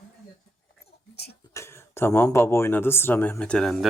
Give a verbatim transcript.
Tamam, baba oynadı. Sıra Mehmet Eren'de.